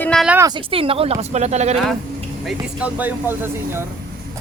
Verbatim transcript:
na lamang, sixteen. Naku, lakas pala talaga rin. Ah, may discount ba yung Pulse sa senior?